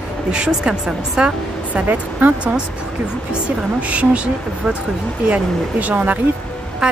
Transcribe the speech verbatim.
des choses comme ça. Donc ça, ça va être intense pour que vous puissiez vraiment changer votre vie et aller mieux. Et j'en arrive